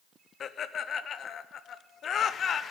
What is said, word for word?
(no speech)